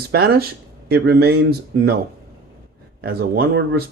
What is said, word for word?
Spanish, it remains no. As a one-word response.